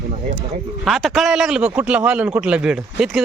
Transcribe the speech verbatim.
आता कळायला लागलं बघ कुठला हॉल आणि कुठला बेड इतके